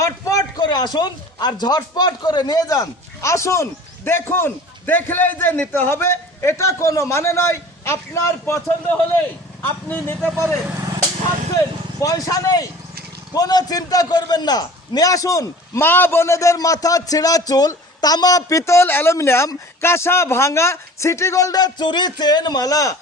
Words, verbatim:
ঝটপট করে আসুন আর ঝটপট করে নিয়ে যান। আসুন, দেখুন, দেখলেই যে নিতে হবে এটা কোনো মানে নয়। আপনার পছন্দ হলেই আপনি নিতে পারেন। ভাবছেন পয়সা নেই, কোনো চিন্তা করবেন না, নিয়ে আসুন। মা বোনেদের মাথা ছিঁড়া চুল, তামা, পিতল, অ্যালুমিনিয়াম, কাঁসা, ভাঙা, সিটি গোল্ডের চুরি, চেন, মালা।